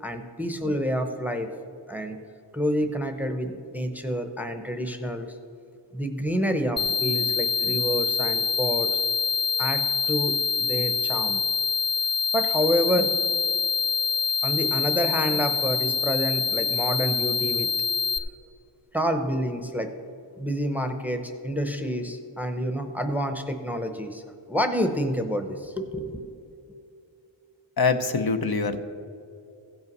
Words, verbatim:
and peaceful way of life and closely connected with nature and traditionals. The greenery of fields like rivers and ponds add to their charm. But however, on the another hand of uh, this present like modern beauty with tall buildings like busy markets, industries, and you know advanced technologies. What do you think about this? Absolutely, you are